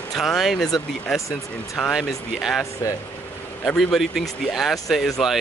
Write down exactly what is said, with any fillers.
Time is of the essence and time is the asset. Everybody thinks the asset is like